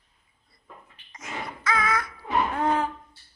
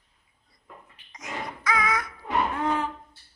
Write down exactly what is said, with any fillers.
A. A.